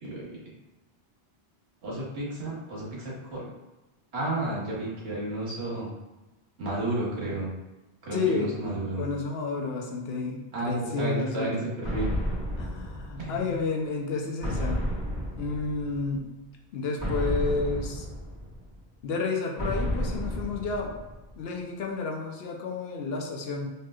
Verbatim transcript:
Really. O sea, pizza, o sea, pizza con... Ah, ya vi que hay un oso maduro, creo. Creo que hay un oso Sí, maduro. un oso maduro bastante Ah, crecido, saben, saben ese gigante. perfil. Ah, bien, bien, entonces esa. Mm, después de revisar por ahí, pues sí nos fuimos ya. Le dije que camináramos hacia como en la estación.